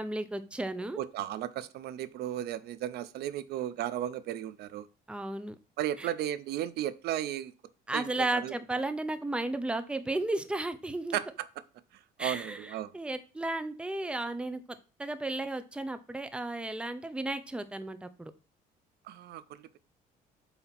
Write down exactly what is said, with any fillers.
ఫ్యామిలీకొచ్చాను. ఓహ్! చాలా కష్టమండి. ఇప్పుడు అది అది నిజంగా అసలే మీకు గారాబంగా పెరిగి ఉంటారు. అవును. మరి ఎట్లా డే ఏంటి ఎట్లా ఈ కొత్త అసలా ఇంట్లోకి అడుగు పెట్టారు? చెప్పాలంటే నాకు మైండ్ బ్లాక్ అయిపోయింది స్టార్టింగ్‌లో. అవునండి. అవును. ఎట్లా అంటే ఆహ్, నేను కొత్తగా పెళ్ళై వచ్చాను అప్పుడే ఆహ్, ఎలా అంటే వినాయక చవితి అనమాట అప్పుడు. ఆ! కొల్లిపి